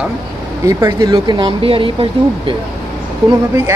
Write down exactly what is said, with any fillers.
এই পাশ দিয়ে লোকে নামবে আর এই পাশ দিয়ে উঠবে, কোনোভাবেই